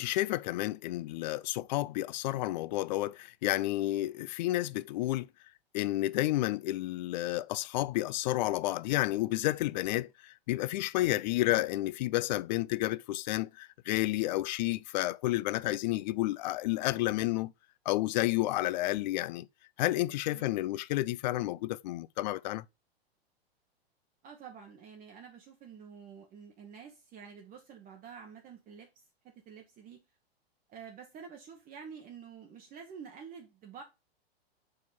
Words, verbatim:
أنتِ شايفة كمان إن الصحاب بيأثّروا على الموضوع دوّة؟ يعني في ناس بتقول إن دايمًا الأصحاب بيأثّروا على بعض، يعني وبالذات البنات بيبقى في شوية غيرة إن في مثلًا بنت جابت فستان غالي أو شيك، فكل البنات عايزين يجيبوا الأ الأغلى منّه أو زيّه على الأقل يعني. هل أنتِ شايفة إن المشكلة دي فعلًا موجودة في المجتمع بتاعنا؟ آه طبعًا، يعني أنا باشوف إنه الن الناس يعني بتبُص لبعضها عامةً في اللبس، في حتّة اللبس دي، آآ بس أنا باشوف يعني إنه مش لازم نقلِّد بعض